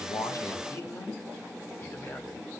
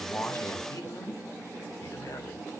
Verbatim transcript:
Water.